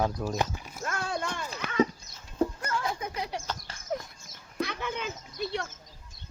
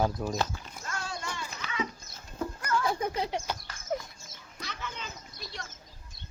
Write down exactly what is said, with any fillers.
ચાર જોડે